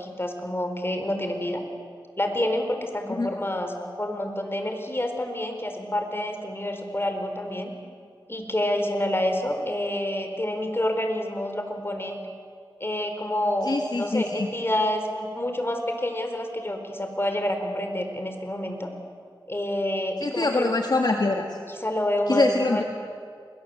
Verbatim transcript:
vaquitas como que no tienen vida. La tienen porque están Ujú. conformadas por un montón de energías también que hacen parte de este universo por algo también y que adicional a eso eh, tienen microorganismos, lo componen eh, como, Sí, sí, no sí, sé, sí. entidades mu- mucho más pequeñas de las que yo quizá pueda llegar a comprender en este momento. eh, Sí, y estoy de como acuerdo, que igual yo amo las piedras. quizá lo veo Quise más desde decirlo una, en